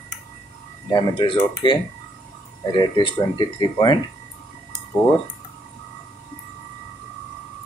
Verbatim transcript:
diameter is okay, rate is twenty-three point four.